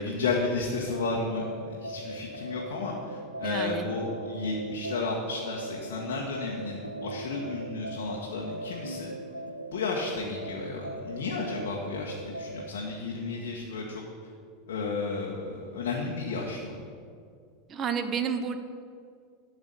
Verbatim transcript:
Güncel bir listesi var mı? Hiçbir fikrim yok ama, eee, Yani. bu yetmişler, altmışlar, seksenler döneminin aşırı ünlü sanatçılarının kimisi bu yaşta gidiyor ya. Niye acaba bu yaşta diye düşünüyorum. Sence yirmi yedi yaş böyle çok, eee, önemli bir yaş mı? Yani benim bur